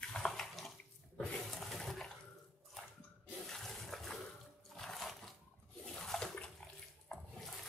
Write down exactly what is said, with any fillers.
(no speech)